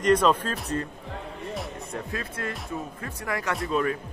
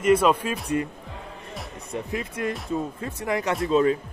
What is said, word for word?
Ages of fifty, it's a fifty to fifty-nine category.